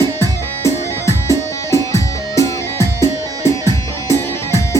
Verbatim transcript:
(no speech)